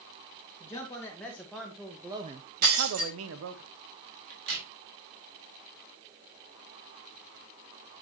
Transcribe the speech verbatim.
To jump on that mess of farm tools below him would probably mean a broken...